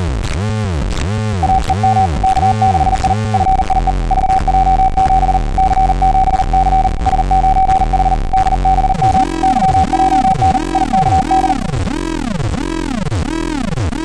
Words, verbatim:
(no speech)